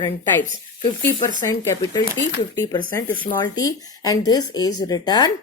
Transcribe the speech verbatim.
different types. fifty percent capital T, fifty percent small t, and this is written